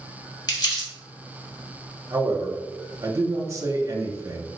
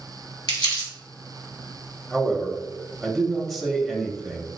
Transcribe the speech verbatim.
However, I did not say anything